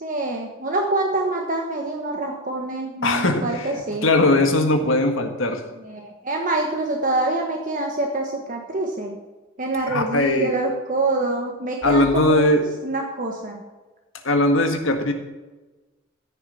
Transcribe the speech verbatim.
Sí, unos cuantas matas me di unos raspones, igual que sí. Claro, esos no pueden faltar. Eh, es más, incluso todavía me quedan ciertas cicatrices en la rodilla, en Ay, los codos, me quedan hablando como de, una cosa. hablando de cicatriz.